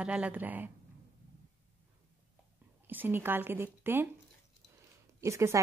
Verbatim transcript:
प्यारा लग रहा है। इसे निकाल के देखते हैं। इसके साइड